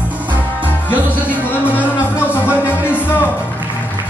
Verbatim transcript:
Yo no sé si podemos dar un aplauso fuerte a Cristo.